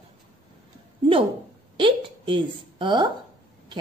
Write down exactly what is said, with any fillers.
No, it is a